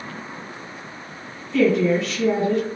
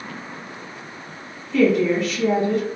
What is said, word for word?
Here, dear, she added.